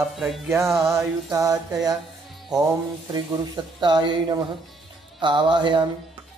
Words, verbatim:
प्रज्ञायुता च या। ओम श्री गुरुसत्तायै नमः। आवाहयामि।